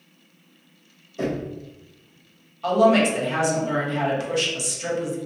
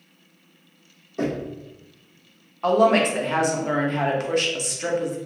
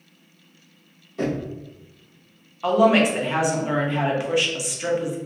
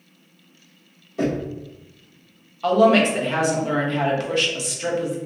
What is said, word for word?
A lummox that hasn't learned how to push a strip of